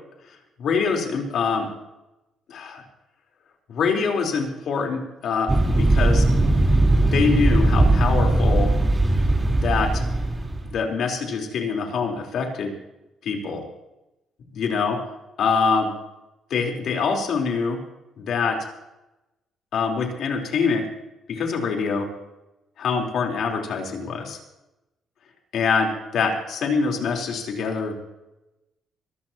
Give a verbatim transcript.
radio is um, radio was important uh, because they knew how powerful that the messages getting in the home affected people. You know, um, they they also knew that um, with entertainment, because of radio, how important advertising was, and that sending those messages together